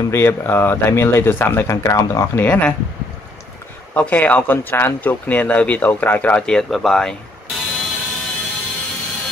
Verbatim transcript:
รียบได้เมียนเลยตัวซ้ำในขังกราวต่างออกเหนือนะโอเคเอาคนทรานจุกเนี่ยในวิดีโอกลายกลายเจียดบาย